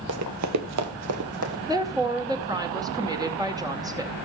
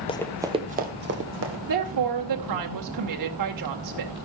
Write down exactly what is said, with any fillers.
Therefore, the crime was committed by John Smith.